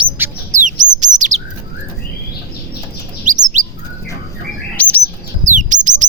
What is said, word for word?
(no speech)